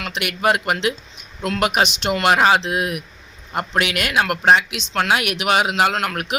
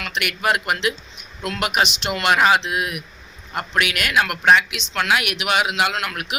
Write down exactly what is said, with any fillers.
thread work வந்து ரொம்ப கஷ்டம் வராது அப்படின்னு நம்ம ப்ராக்டிஸ் பண்ணால் எதுவாக இருந்தாலும் நம்மளுக்கு